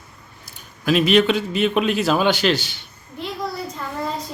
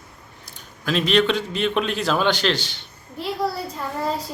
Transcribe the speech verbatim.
মানে বিয়ে করে বিয়ে করলে কি ঝামেলা শেষ? বিয়ে করলে ঝামেলা শেষ।